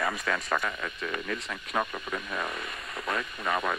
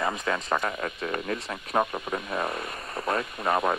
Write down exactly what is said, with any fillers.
Amtslæren sagt, at uh, Niels han knokler på den her uh, fabrik. Hun arbejder